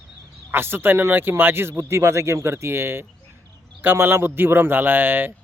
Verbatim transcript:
असं तर नाही ना की माझीच बुद्धी माझा गेम करते आहे का मला बुद्धिभ्रम झाला आहे.